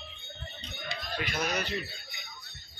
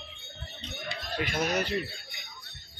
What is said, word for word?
এই সাদা সাদা চুল